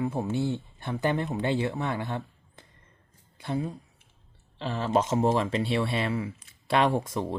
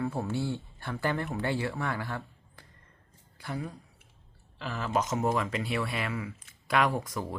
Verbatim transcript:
ผมนี่ทำแต้มให้ผมได้เยอะมากนะครับทั้งบอกคอมโบก่อนเป็นเฮลแฮมเก้าหกศู